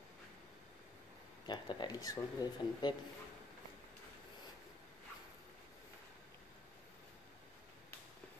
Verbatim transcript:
Rồi ta lại đi xuống dưới phần bếp.